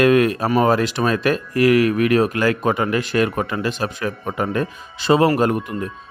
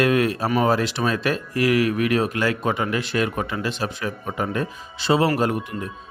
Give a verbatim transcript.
అమ్మవారి ఇష్టమైతే ఈ వీడియోకి లైక్ కొట్టండి, షేర్ కొట్టండి, సబ్స్క్రైబ్ కొట్టండి. శుభం కలుగుతుంది.